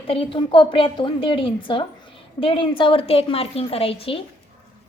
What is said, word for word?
तर इथून कोपऱ्यातून दीड इंच दीड इंचावरती एक मार्किंग करायची